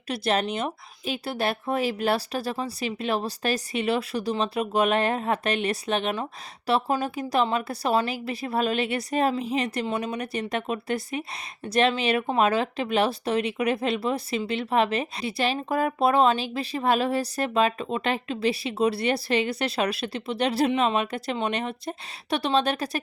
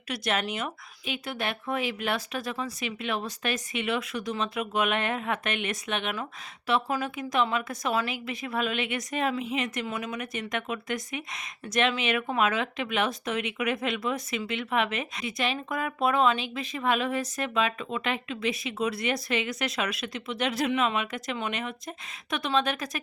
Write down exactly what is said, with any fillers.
একটু জানিও। এই তো দেখো এই ব্লাউজটা যখন সিম্পল অবস্থায় ছিল শুধুমাত্র গলায় আর হাতায় লেস লাগানো, তখনও কিন্তু আমার কাছে অনেক বেশি ভালো লেগেছে। আমি মনে মনে চিন্তা করতেছি যে আমি এরকম আরও একটা ব্লাউজ তৈরি করে ফেলবো সিম্পলভাবে। ডিজাইন করার পরও অনেক বেশি ভালো হয়েছে, বাট ওটা একটু বেশি গর্জিয়াস হয়ে গেছে সরস্বতী পূজার জন্য আমার কাছে মনে হচ্ছে। তো তোমাদের কাছে